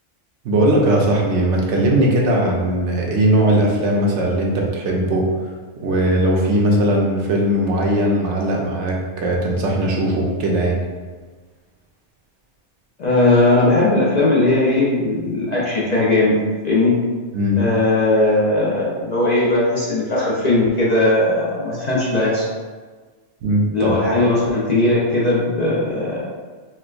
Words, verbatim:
بقولك يا صاحبي، ما تكلمني كده عن ايه نوع الافلام مثلا اللي انت بتحبه؟ ولو في مثلا فيلم معين معلق معاك تنصحني اشوفه كده يعني. آه، انا بحب الافلام اللي هي ايه الاكشن فيها جامد، فاهمني؟ امم. آه، اللي هو ايه بقى، تحس ان في اخر الفيلم كده ما تفهمش اللي هيحصل. أمم، اللي هو طب. الحاجه مثلا تجي لك كده